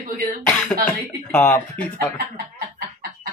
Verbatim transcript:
हाँ